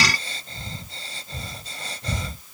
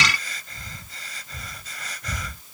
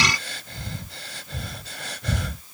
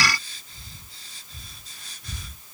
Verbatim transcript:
(no speech)